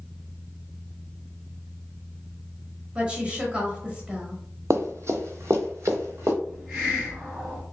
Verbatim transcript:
But she shook off the spell.